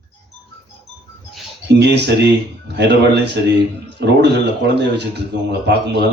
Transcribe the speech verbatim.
இங்கேயும் சரி ஹைதராபாத்லேயும் சரி ரோடுகளில் குழந்தைய வச்சுட்டு இருக்கவங்களை பார்க்கும்போது